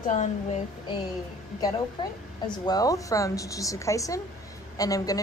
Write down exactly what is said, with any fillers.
done with a ghetto print as well from Jujutsu Kaisen, and I'm gonna